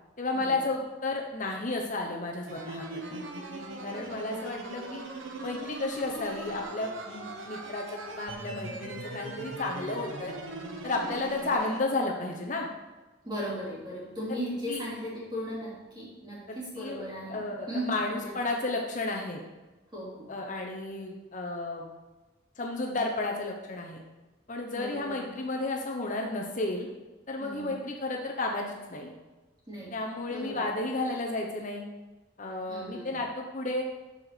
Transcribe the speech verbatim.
तेव्हा मला याचं उत्तर नाही असं आलं माझ्या स्वतःमध्ये. कारण मला असं वाटलं, की मैत्री कशी असावी? आपल्या मित्राचं किंवा आपल्या मैत्रिणीचं काहीतरी चांगलं होतंय, तर आपल्याला त्याचा आनंद झाला पाहिजे ना. बरोबर आहे, बरोबर. तर तुम्ही जे ती सांगितलं ते पूर्ण नक्की तर नक्कीच ती बरोबर आहे. अ, हं, हं. माणूसपणाचं लक्षण आहे हो, अ, आणि अ, समजूतदारपणाचं लक्षण आहे. पण जर ह्या बरोबर. मैत्रीमध्ये असं होणार नसेल, तर मग ही हं. मैत्री खरं तर कामाचीच नाही. नाही, त्यामुळे मी बरोबर आहे. वादही घालायला जायचे नाही. अ, मी ते हं. नातं पुढे